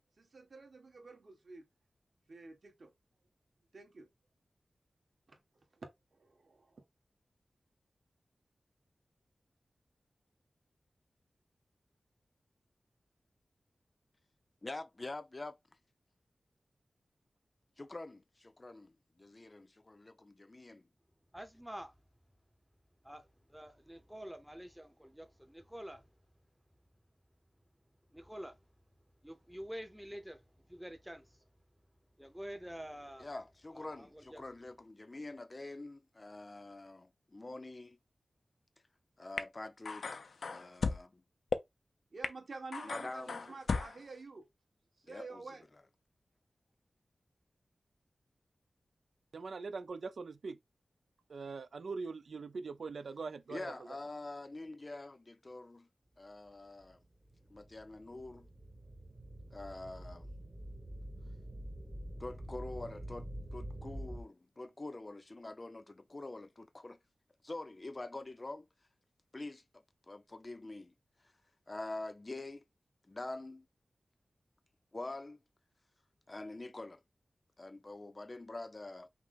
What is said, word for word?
سيستر تريزا بقى برقص في في تيك توك. ثانك يو. ياب ياب ياب شكرا شكرا جزيلا، شكرا لكم جميعا. اسمع أه أه نيكولا، معلش انكل جاكسون. نيكولا Nicola, you you wave me later if you get a chance. Yeah, go ahead. Uh, yeah, shukran, uh, shukran lekum jamian again. Uh, Moni, uh, Patrick. Uh, yeah, Matiang, I hear you. Say yeah, your way. Jamana, let Uncle Jackson speak. Uh, Anur, you you repeat your point later. Go ahead. Go yeah, ahead, uh, Ninja, Doctor Uh, Matiang Anur, uh, Tot Koro or Tot Tot Kur, Tot Kura or I don't know to the Kura or Tot Kura. Sorry if I got it wrong. Please uh, forgive me. Uh, Jay, Dan, Wal, and Nicola, and uh, then brother